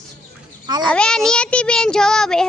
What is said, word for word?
હવે આ નિયતિ બેન જોવા બે